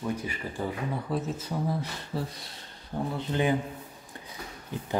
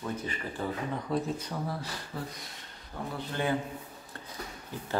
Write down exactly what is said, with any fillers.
Вытяжка тоже находится у нас в санузле. Итак.